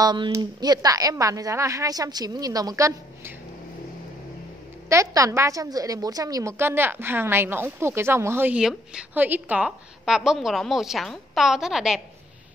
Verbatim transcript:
um, Hiện tại em bán với giá là hai trăm chín mươi nghìn đồng một cân. Tết toàn ba trăm rưỡi đến bốn trăm nghìn một cân đấy ạ. Hàng này nó cũng thuộc cái dòng hơi hiếm, hơi ít có. Và bông của nó màu trắng, to rất là đẹp.